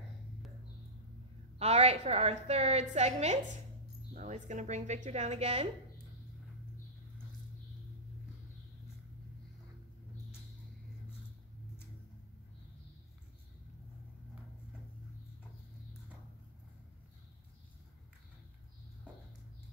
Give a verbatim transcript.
All right, for our third segment, Molly's going to bring Victor down again.